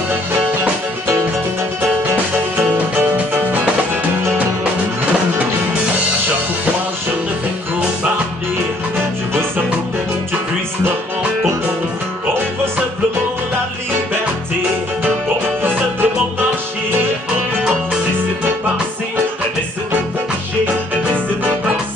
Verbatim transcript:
chaque fois je ne fais qu'observer, je veux simplement que tu puisses me comprendre. On veut simplement la liberté, on veut simplement marcher. Laissez-nous passer, laissez-nous bouger.